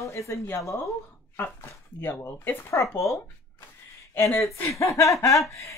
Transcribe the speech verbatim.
Is in yellow. Uh, yellow. It's purple. And it's